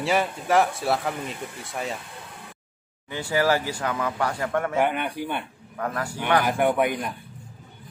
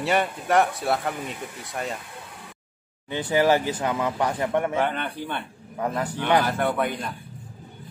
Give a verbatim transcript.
Kita silakan mengikuti saya. Ini saya lagi sama Pak siapa namanya? Pak Nasiman. Pak Nasiman atau Pak Ina.